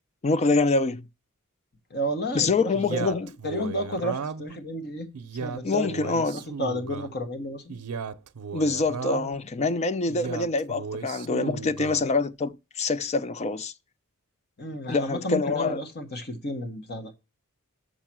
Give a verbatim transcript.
الموقف ده جامد أوي. يا بس والله هو ممكن ممكن ممكن ممكن ممكن- تقريبا ده اقوى يا درافت في تاريخ رب، الام بي اي يا بعد السنه ممكن اللي اه فاتت بتاع بيرلو تويسوجا، كاراميلو مثلا. يا تبو يا بالظبط اه رب، ممكن مع ان مع ان ده يا مليان لعيبه اكتر كان عنده، يعني ممكن تلاقي مثلا تويسوجا. لغايه التوب ستة سبعة وخلاص. امم لا احنا احنا عامه بنتكلم ممكن نعمل هو اصلا تشكيلتين من البتاع ده.